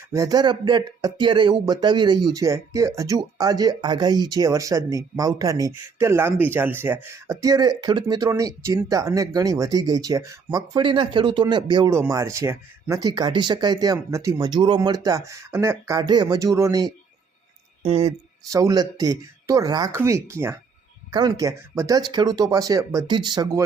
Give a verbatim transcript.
Weather update અત્યારે એવું બતાવી રહ્યું છે કે હજુ આ જે આગાહી છે વરસાદની માવઠાની તે લાંબી ચાલશે. અત્યારે ખેડૂત મિત્રોની ચિંતા અનેક ગણી વધી ગઈ છે. મગફળીના ખેડૂતોને બેવડો માર છે, નથી કાઢી શકાય તેમ, નથી મજૂરો મળતા, અને કાઢે મજૂરોની સવલતથી તો રાખવી ક્યાં? કારણ કે બધા જ ખેડૂતો પાસે બધી જ સગવડ